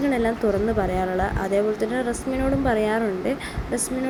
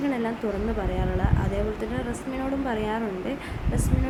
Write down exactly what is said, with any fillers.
െല്ലാം തുറന്ന് പറയാറുള്ളത്. അതേപോലെ തന്നെ റസ്മിനോടും പറയാറുണ്ട്. റസ്മിനോട്